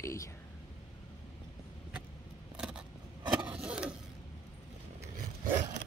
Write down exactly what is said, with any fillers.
Ei.